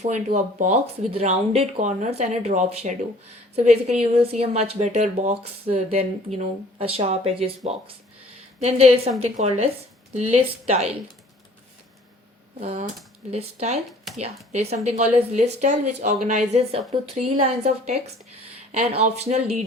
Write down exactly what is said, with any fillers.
into a box with rounded corners and a drop shadow. So basically you will see a much better box uh, than, you know, a sharp edges box. Then there is something called as list style. Uh, list style, yeah, there is something called as list style, which organizes up to three lines of text and optional lead